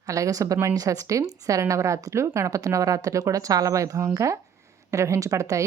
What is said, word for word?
అలాగే సుబ్రహ్మణ్య షష్ఠి, శరన్నవరాత్రులు, గణపతి నవరాత్రులు కూడా చాలా వైభవంగా నిర్వహించబడతాయి.